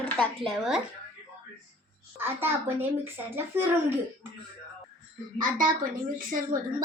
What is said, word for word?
टाकल्यावर आता आपण हे मिक्सरला फिरून घेऊ. आता आपण हे मिक्सर मधून